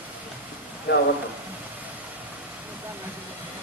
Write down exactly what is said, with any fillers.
Ya bakın.